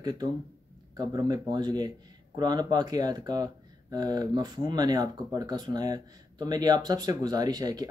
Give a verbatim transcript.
कि तुम कब्रों में पहुंच गए। कुरान पाक की आयत का मफ़हूम मैंने आपको पढ़कर सुनाया। तो मेरी आप सबसे गुजारिश है कि